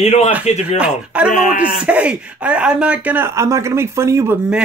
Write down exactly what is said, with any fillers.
You don't have kids of your own. I don't yeah. know what to say. I, I'm not gonna. I'm not gonna make fun of you, but man.